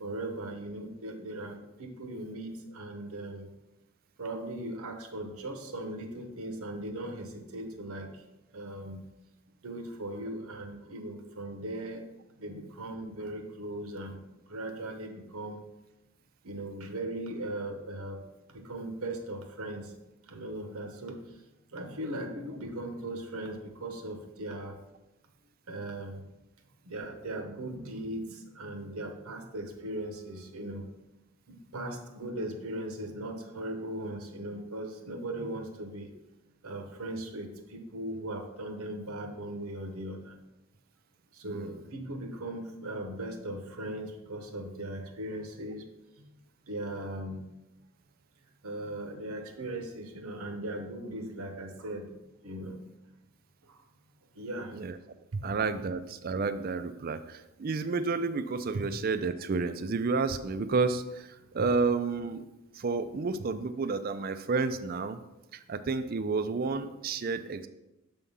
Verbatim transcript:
forever. You know, there, there are people you meet and um, probably you ask for just some little things and they don't hesitate to like um, do it for you. And you know, from there they become very close and gradually become you know, very uh, uh, become best of friends and all of that. So I feel like people become close friends because of their uh, their their good deeds and their past experiences. You know, past good experiences, not horrible ones. You know, because nobody wants to be uh, friends with people who have done them bad one way or the other. So people become uh, best of friends because of their experiences, their um, uh, their experiences, you know, and their good deeds. Like I said, you know, yeah, Yes, I like that. I like that reply. It's majorly because of your shared experiences. If you ask me, because um, for most of the people that are my friends now, I think it was one shared experience